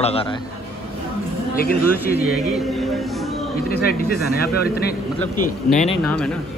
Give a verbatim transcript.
लगा रहा है। लेकिन दूसरी चीज़ ये है कि इतनी सारी डिशेज है ना यहाँ पे और इतने मतलब कि नए नए नाम है ना।